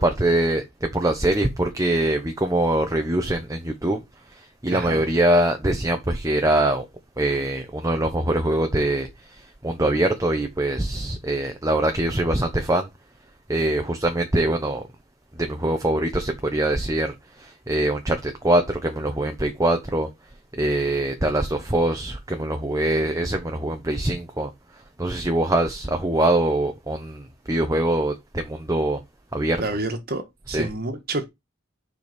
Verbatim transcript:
parte de, de por las series, porque vi como reviews en, en YouTube y la Ajá. mayoría decían pues que era eh, uno de los mejores juegos de mundo abierto y pues eh, la verdad que yo soy bastante fan. Eh, justamente, bueno, de mis juegos favoritos se podría decir eh, Uncharted cuatro, que me lo jugué en Play cuatro, eh, The Last of Us, que me lo jugué, ese me lo jugué en Play cinco. No sé si vos has, has jugado un videojuego de mundo abierto. Abierto hace Sí. mucho.